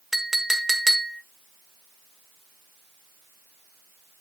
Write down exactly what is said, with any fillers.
(no speech)